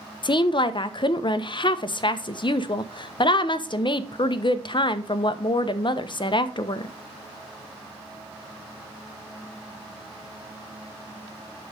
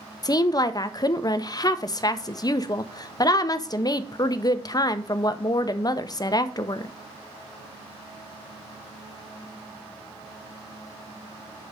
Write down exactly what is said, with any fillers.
Seemed like I couldn't run half as fast as usual, but I must have made pretty good time from what Mort and Mother said afterward.